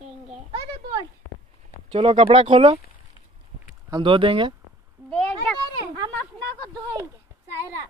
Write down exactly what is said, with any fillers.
अरे बोल। चलो कपड़ा खोलो, हम धो देंगे। हम अपना को धोएंगे सायरा।